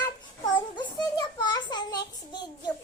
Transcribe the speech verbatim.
Kung gusto niyo po sa next video